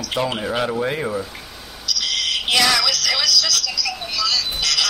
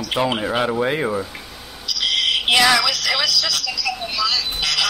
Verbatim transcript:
throwing it right away, or? Yeah, it was it was just a couple months.